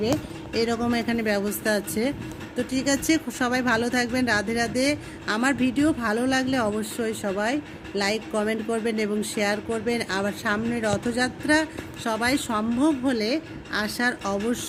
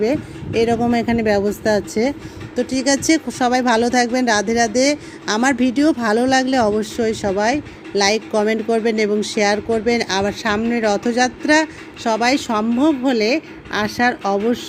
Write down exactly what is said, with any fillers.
এরকম এখানে ব্যবস্থা আছে। তো ঠিক আছে, সবাই ভালো থাকবেন, রাধে রাধে। আমার ভিডিও ভালো লাগলে অবশ্যই সবাই লাইক কমেন্ট করবেন এবং শেয়ার করবেন। আবার সামনে রথযাত্রা, সবাই সম্ভব হলে আসার অবশ্যই